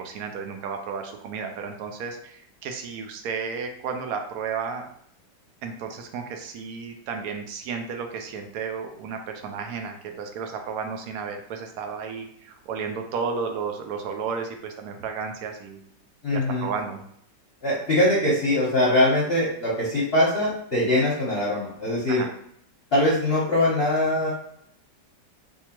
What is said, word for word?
cocina, entonces nunca va a probar su comida, pero entonces que si usted cuando la prueba, entonces como que sí también siente lo que siente una persona ajena, que pues que lo está probando sin haber pues estado ahí oliendo todos los, los, los olores y pues también fragancias y ya está probando. Eh, fíjate que sí, o sea, realmente lo que sí pasa, te llenas con el aroma, es decir, ajá, tal vez no pruebas nada